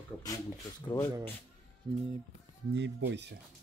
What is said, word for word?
Как могу, сейчас скрывать. Давай. Не, не бойся.